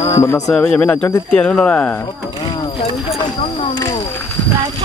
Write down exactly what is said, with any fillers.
một nó xe bây giờ bên này trong tiết tiền nữa là